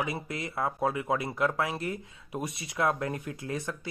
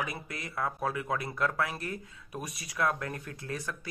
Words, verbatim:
Recording पे आप call recording कर पाएंगे, तो उस चीज़ का आप बेनिफिट ले सकते हैं।